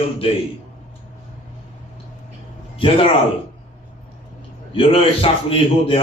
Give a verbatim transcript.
day. General, you know exactly who they are.